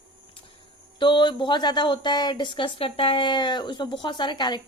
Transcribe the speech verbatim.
तो बहुत ज्यादा होता है, डिस्कस करता है, उसमें बहुत सारे कैरेक्टर